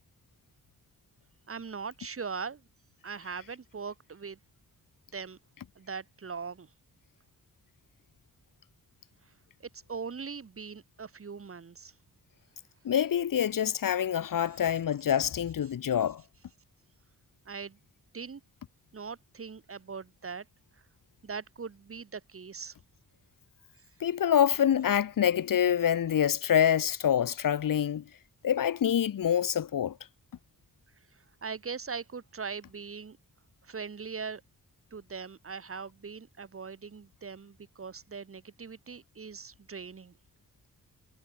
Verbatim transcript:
I'm not sure. I haven't worked with them that long. It's only been a few months. Maybe they're just having a hard time adjusting to the job. I didn't not think about that. That could be the case. People often act negative when they are stressed or struggling. They might need more support. I guess I could try being friendlier to them. I have been avoiding them because their negativity is draining.